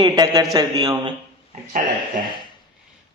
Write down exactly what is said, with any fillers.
टक्कर सर्दियों में अच्छा लगता है।